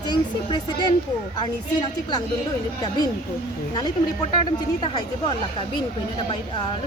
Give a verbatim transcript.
Jengsi presiden po, arni si nang ciklang dundo ini kabin po. Nali tum reporter dam sini tak hai jebon lah kabin po ini dapat